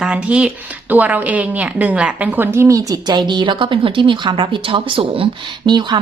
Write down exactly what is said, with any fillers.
การที่ตัวเราเองเนี่ยหนึ่งแหละเป็นคนที่มีจิตใจดีแล้วก็เป็นคนที่มีความรับผิดชอบสูงมีความ